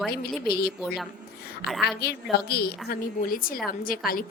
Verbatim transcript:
সবাই মিলে বেরিয়ে পড়লাম। আর আগের ব্লগে আমি বলেছিলাম যে কালী